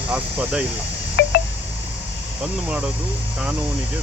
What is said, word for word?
ಆಸ್ಪದ ಇಲ್ಲ. ಬಂದ್ ಮಾಡೋದು ಕಾನೂನಿಗೆ